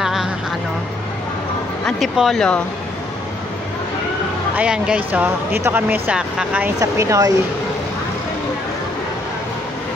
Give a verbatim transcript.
Uh, ano, Antipolo. Ayan guys, oh. Dito kami sa kakain sa Pinoy.